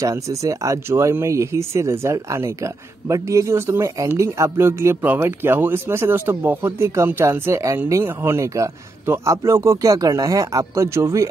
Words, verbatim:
Chances है आज जुलाई में यही से रिजल्ट आने का। बट ये जो दोस्तों मैं एंडिंग आप लोगों के लिए प्रोवाइड किया हूँ इसमें से दोस्तों बहुत ही कम चांस है एंडिंग होने का। तो आप लोगों को क्या करना है, आपका जो भी